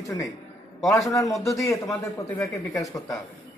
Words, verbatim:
কিছু নেই। পড়াশোনার মধ্য দিয়ে তোমাদের প্রতিভাকে বিকাশ করতে হবে।